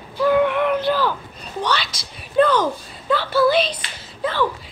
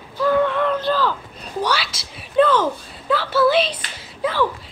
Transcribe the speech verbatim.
Oh, no! What? No! Not police! No!